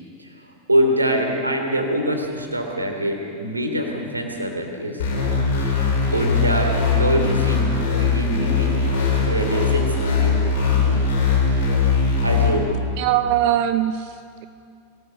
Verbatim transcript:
Und der eine der obersten Stockwerke, 'n Meter vom Fenster weg ist. Und da Leute sind irgendwie oder was ist da? Also Ähm